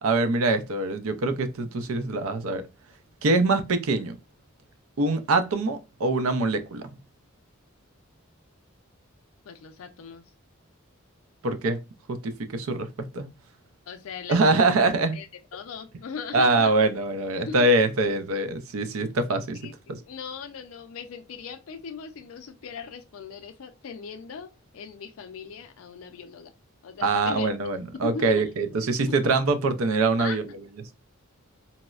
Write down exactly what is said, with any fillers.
A ver, mira esto, a ver, yo creo que este tú sí la vas a saber. ¿Qué es más pequeño? ¿Un átomo o una molécula? Pues los átomos. ¿Por qué? Justifique su respuesta. O sea, el átomo es de todo. Ah, bueno, bueno, bueno, está bien, está bien, está bien. Sí, sí, está fácil, sí, Sí, está sí. fácil. No, no, no, me sentiría pésimo si no supiera responder eso teniendo en mi familia a una bióloga. O sea, Ah, bueno, bueno, ok, ok. Entonces hiciste trampa por tener a una bióloga. Ya sé.